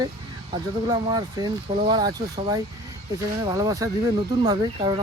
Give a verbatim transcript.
আর যতগুলো আমার friend follower আছো সবাই এই চ্যানেলে ভালোবাসা দিবে নতুনভাবে, কারণ